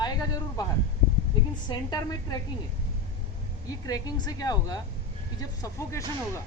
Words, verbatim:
आएगा जरूर बाहर, लेकिन सेंटर में क्रैकिंग है। ये क्रैकिंग से क्या होगा कि जब सफोकेशन होगा